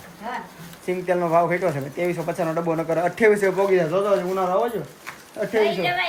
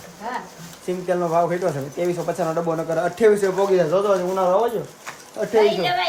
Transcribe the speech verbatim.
સિંગ તેલનો ભાવ ઘટ્યો છે ત્રેવીસો પચાસ નો ડબ્બો નકર અઠ્યાવીસો પોગી જાય. જોજો ઉનાળો આવો છો અઠ્યાવીસો